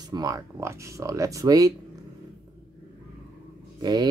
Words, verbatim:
smartwatch. So let's wait. Okay.